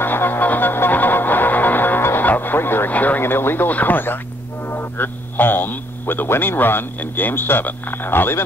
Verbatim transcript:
A freighter carrying an illegal cargo. Home with the winning run in Game seven. I'll even